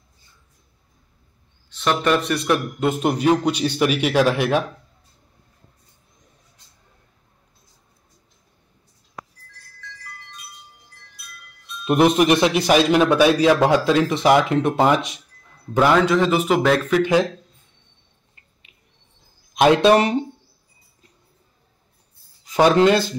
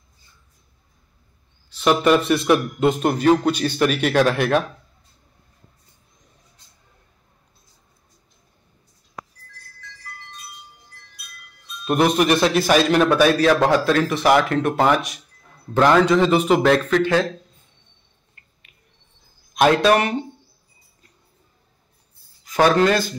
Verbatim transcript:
सब तरफ से इसका दोस्तों व्यू कुछ इस तरीके का रहेगा। तो दोस्तों जैसा कि साइज मैंने बता ही दिया, बहत्तर इंटू साठ इंटू पांच। ब्रांड जो है दोस्तों बैकफिट है। Item furnace